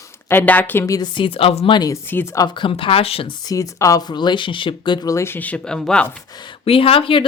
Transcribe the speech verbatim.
And that can be the seeds of money, seeds of compassion, seeds of relationship, good relationship, and wealth. We have here the